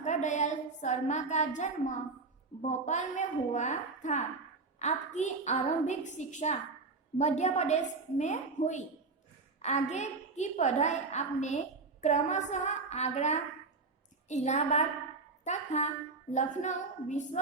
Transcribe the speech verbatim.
शंकर दयाल शर्मा का जन्म भोपाल में हुआ था। आपकी आरंभिक शिक्षा मध्य प्रदेश में हुई। आगे की पढ़ाई आपने क्रमशः आगरा, इलाहाबाद तथा लखनऊ विश्व